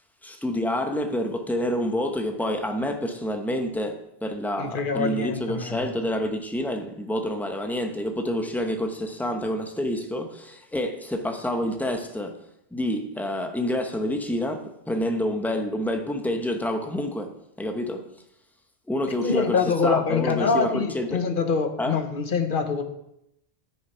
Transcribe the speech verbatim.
studiarle per ottenere un voto che poi a me personalmente, per Non la- per fregava l'indirizzo che niente a ho me. scelto della medicina, il, il voto non valeva niente. Io potevo uscire anche col sessanta con asterisco e se passavo il test di eh, ingresso a medicina, prendendo un bel, un bel punteggio, entravo comunque, hai capito? Uno che E sei usciva col entrato con la sessanta, uno che usciva col col cento. cannabis, poi sei andato... Eh? No, non sei entrato con...